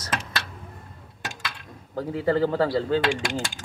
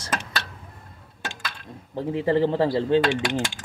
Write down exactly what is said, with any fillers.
Pag hindi talaga matanggal, welding eh.